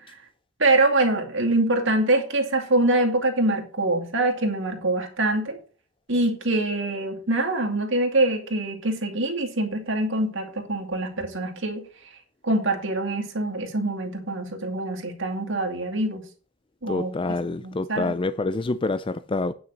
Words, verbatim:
Pero bueno, lo importante es que esa fue una época que marcó, ¿sabes? Que me marcó bastante y que nada, uno tiene que, que- que seguir y siempre estar en contacto con, con las personas que compartieron esos, esos momentos con nosotros. Bueno, si están todavía vivos o, Total, o, total, ¿sabes? me parece súper acertado.